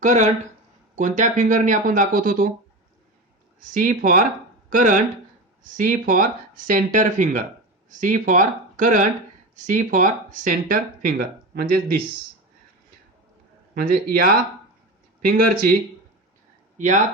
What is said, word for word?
Current कोणत्या फिंगरने आपण दाखवत होतो? C for current, C for centre finger, C for current, C for centre finger म्हणजे दिस. म्हणजे या फिंगरची या